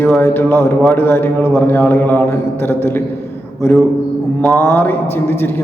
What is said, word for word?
ായിട്ടുള്ള ഒരുപാട് കാര്യങ്ങൾ പറഞ്ഞ ആളുകളാണ് ഇത്തരത്തിൽ ഒരു മാറി ചിന്തിച്ചിരിക്കുന്ന